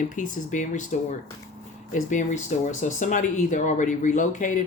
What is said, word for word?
and peace is being restored. Is being restored. So somebody either already relocated